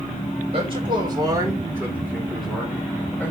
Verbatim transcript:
That's a clothesline, except you can't do his arm.